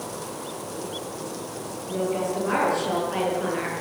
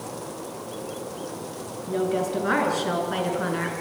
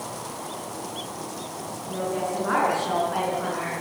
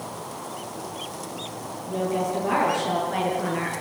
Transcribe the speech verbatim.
No guest of ours shall fight upon our